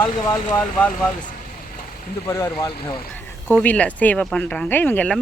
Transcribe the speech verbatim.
வாழ்க வாழ்க வாழ் வாழ் வாழ் இந்து பரிவார் வாழ்க. கோவிலில் சேவை பண்ணுறாங்க இவங்க எல்லாமே.